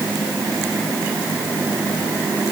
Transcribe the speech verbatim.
(no speech)